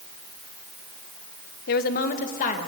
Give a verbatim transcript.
There was a moment of silence.